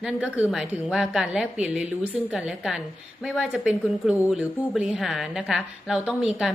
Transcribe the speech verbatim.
นั่นก็คือหมายถึงว่าการแลกเปลี่ยนเรียนรู้ซึ่งกันและกันไม่ว่าจะเป็นคุณครูหรือผู้บริหารนะคะเราต้องมีการ